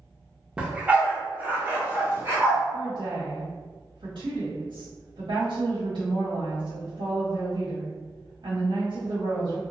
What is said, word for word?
Our day. For two days the bachelors were demoralized at the fall of their leader, and the Knights of the Rose were